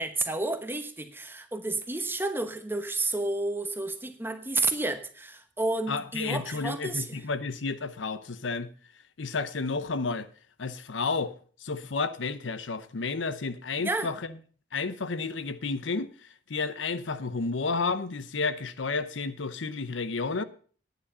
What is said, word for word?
Jetzt auch, richtig. Und es ist schon noch, noch so, so stigmatisiert. Und ah, ich Entschuldigung, es ist stigmatisiert, eine Frau zu sein. Ich sage es dir noch einmal, als Frau sofort Weltherrschaft. Männer sind einfache, ja. einfache niedrige Pinkeln, die einen einfachen Humor haben, die sehr gesteuert sind durch südliche Regionen.